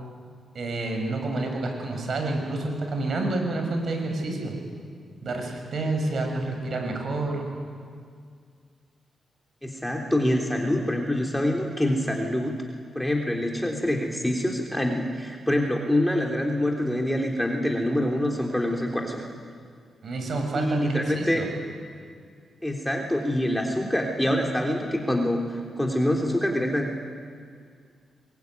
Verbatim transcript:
eh, no como en épocas como sal, incluso está caminando es una fuente de ejercicio, da resistencia, puedes respirar mejor. Exacto, y en salud, por ejemplo, yo estaba viendo que en salud, por ejemplo, el hecho de hacer ejercicios, an- por ejemplo, una de las grandes muertes de hoy en día, literalmente la número uno, son problemas del corazón. Eso falta Y de ejercicio. literalmente, exacto, y el azúcar. Y ahora está viendo que cuando consumimos azúcar directamente